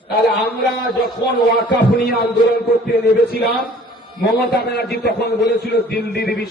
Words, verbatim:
তাহলে আমরা যখন ওয়াকফ নিয়ে আন্দোলন করতে নেমেছিলাম, মমতা ব্যানার্জি তখন বলেছিল দিল্লির